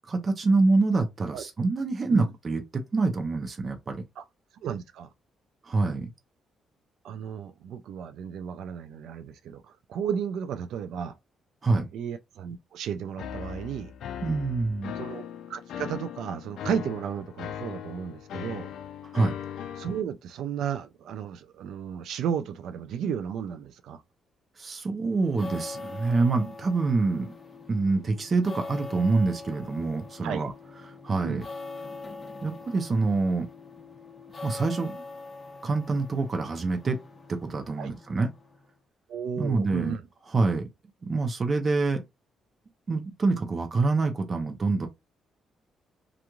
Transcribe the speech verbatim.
形のものだったら、はい。そんなに変なこと言ってこないと思うんですよね、やっぱり。あ、そうなんですか。はい。あの、僕は全然わからないのであれですけど、コーディングとか例えば、はい。エーアイ さんに教えてもらった場合に、うーん。その書き方とか、その書いてもらうのとかもそうだと思うんですけど、はい。そういうのってそんな、あの、すあの、素人とかでもできるようなもんなんですか？そうですね。ま、多分、うん、適性とかあると思うんですけれども、それはい。は。はい。やっぱりその、ま、最初、簡単なとこから始めてってことだと思はい。うんですよね。なのおお、うでん。はい。ま、それで、うん、とにかくわからないことはもうどんどん